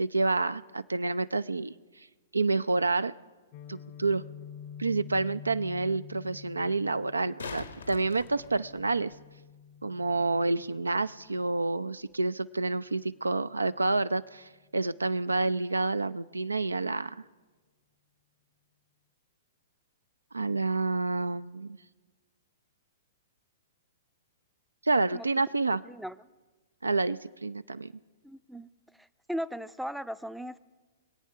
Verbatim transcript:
te lleva a, a tener metas y, y mejorar tu futuro, principalmente a nivel profesional y laboral, pero también metas personales, como el gimnasio, o si quieres obtener un físico adecuado, ¿verdad? Eso también va ligado a la rutina y a la, a la, o sea, a la Como tu rutina fija, disciplina, ¿verdad? a la disciplina también. Ujú. Sí, no, tenés toda la razón en eso.